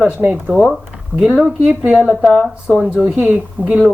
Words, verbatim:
ಪ್ರಶ್ನೆ ಇತ್ತು. ಗಿಲ್ಲು ಕಿ ಪ್ರಿಯಲತಾ ಸೋಂಜು ಹಿ ಗಿಲ್ಲು